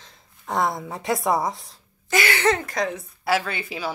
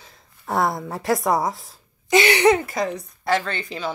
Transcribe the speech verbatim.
Um, I piss off because every female